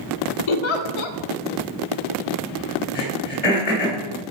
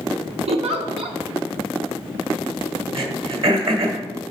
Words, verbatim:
(no speech)